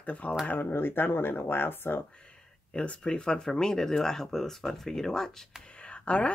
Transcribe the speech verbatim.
the fall. I haven't really done one in a while, so it was pretty fun for me to do. I hope it was fun for you to watch. All right.